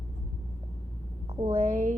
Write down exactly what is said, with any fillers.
鬼